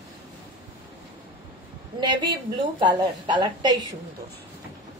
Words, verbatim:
Navy blue colour, কালারটাই সুন্দর।